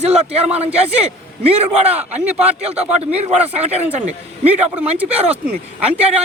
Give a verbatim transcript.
జిల్లా తీర్మానం చేసి మీరు కూడా అన్ని పార్టీలతో పాటు మీరు కూడా సహకరించండి, మీకు అప్పుడు మంచి పేరు వస్తుంది. అంతే